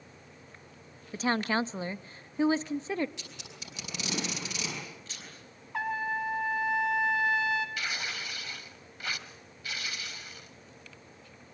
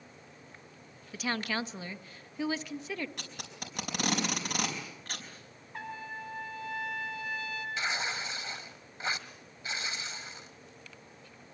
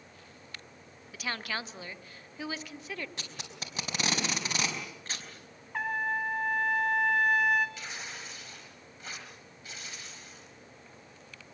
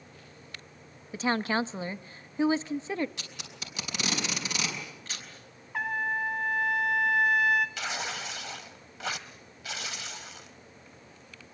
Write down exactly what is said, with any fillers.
The town councillor, who was considered...